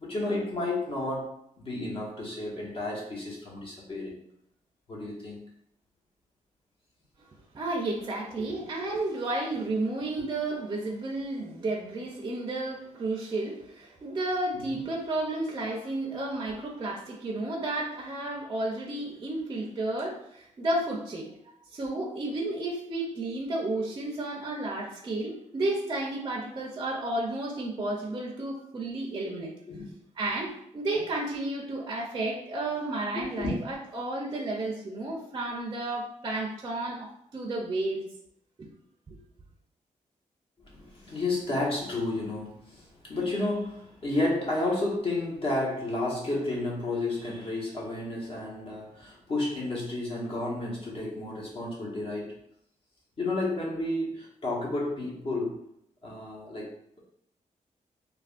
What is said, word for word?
But you know, it might not be enough to save entire species from disappearing. What do you think? Ah, exactly. And while removing the visible debris in the crucial, the deeper problem lies in a microplastic, you know, that have already infiltrated the food chain. So even if we clean the oceans on a large scale, these tiny particles are almost impossible to fully eliminate. And they continue to affect uh, marine life at all the levels, you know, from the plankton to the whales. Yes, that's true, you know. But you know, yet I also think that large scale cleanup projects can raise awareness and uh, push industries and governments to take more responsibility, right? You know, like when we talk about people, uh, like